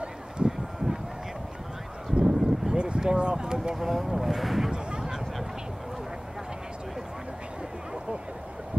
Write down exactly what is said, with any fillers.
Way to stare off in the Neverland.